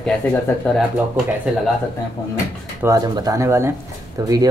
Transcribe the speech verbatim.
कैसे कर सकते हैं और ऐप लॉक को कैसे लगा सकते हैं फ़ोन में, तो आज हम बताने वाले हैं। तो वीडियो